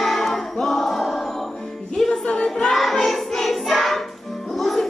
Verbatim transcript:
легко, їй веселий травень снився, лузик